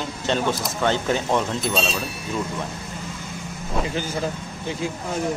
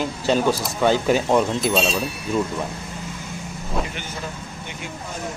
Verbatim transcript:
Channel को subscribe करें और घंटी वाला बटन जरूर दबाएं।